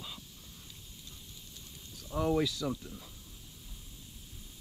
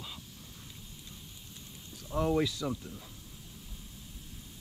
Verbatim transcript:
There's always something.